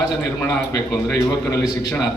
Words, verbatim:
ಸಮಾಜ ನಿರ್ಮಾಣ ಆಗಬೇಕು ಅಂದರೆ ಯುವಕರಲ್ಲಿ ಶಿಕ್ಷಣ